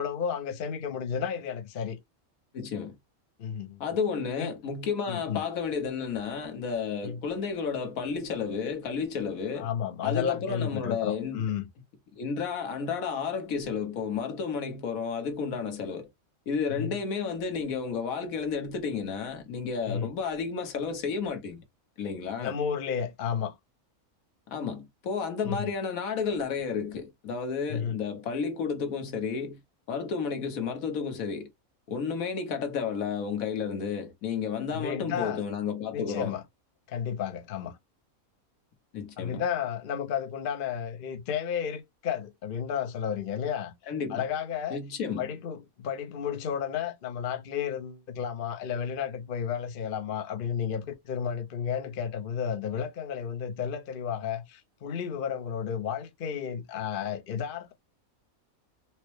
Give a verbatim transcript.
எவ்வளவோ அங்க சேமிக்க முடிஞ்சதுன்னா, இது எனக்கு சரி. நிச்சயமா. ம். அது ஒண்ணு. முக்கியமா ம்ஹ்ம். பார்க்க வேண்டியது என்னன்னா, இந்த ம். குழந்தைகளோட பள்ளி செலவு, கல்வி செலவு, ஆமாமா. அதெல்லாம் அதுக்கப்புறம் நம்மளோட கேள்விப்பட்டுருக்கிறோம். இன் ம். இன்றா அன்றாட ஆரோக்கிய செலவு. இப்போ மருத்துவமனைக்கு போறோம், அதுக்கு உண்டான செலவு. இது ம். ரெண்டையுமே வந்து நீங்க உங்க வாழ்க்கையிலருந்து எடுத்துட்டீங்கன்னா, நீங்க ம். ரொம்ப அதிகமா செலவு செய்ய மாட்டீங்க. இல்லைங்களா? நம்ம ஊர்லயே. ஆமா. ஆமா. இப்போ அந்த ம். மாரியான நாடுகள் நெறைய இருக்கு. அதாவது ம்ஹ்ம். இந்த பள்ளிக்கூடத்துக்கும் சரி, மருத்துவமனைக்கும் ச மருத்துவத்துக்கும் சரி, ஒண்ணுமே நீ கட்டத் தேவையில்ல உன் கையில இருந்து. நீ இங்க வந்தா மட்டும் அப்படின்ட்டா போதும். நாங்க பார்த்துக்கிறோம். நிச்சயமா. கண்டிப்பாக. ஆமா. நிச்சயமா. அப்படின்னா நமக்கு அதுக்கு உண்டான இ தேவையே இருக்காது. அப்படின்னு தான் சொல்ல வர்றீங்க இல்லையா? கண்டிப்பா. அழகாக நிச்சயமா. படிப்பு படிப்பு முடிச்ச உடனே நம்ம நாட்டிலேயே இருந்துக்கலாமா? இல்ல வெளிநாட்டுக்கு போய் வேலை செய்யலாமா? அப்படின்னு நீங்க எப்படி தீர்மானிப்பீங்கன்னு கேட்டபோது, அந்த விளக்கங்களை வந்து தெள்ளத் தெளிவாக, புள்ளி விவரங்களோடு, வாழ்க்கையின் அ எதார்த்த